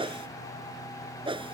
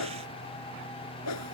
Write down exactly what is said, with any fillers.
(no speech)